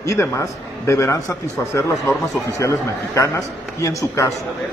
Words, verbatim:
y demás deberán satisfacer las normas oficiales mexicanas y en su caso